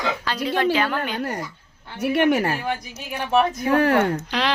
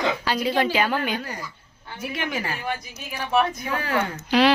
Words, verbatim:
ಅಂಗಡಿಗೆ ಹೊಂಟ್ಯಾ ಮಮ್ಮಿ ಜಿಂಗೆ ಮೀನಾ ಜಿಂಗೆ ಬಾಳ ಜೀವ